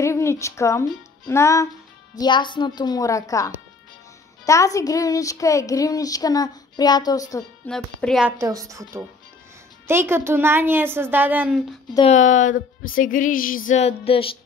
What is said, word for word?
гривничка на дясната му ръка. Тази гривничка е гривничка на, приятелство, на приятелството. Тъй като Нани е създаден да, да се грижи за дъщ,